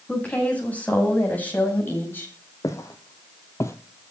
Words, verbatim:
Bouquets were sold at a shilling each.